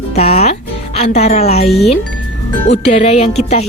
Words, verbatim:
kita, antara lain udara yang kita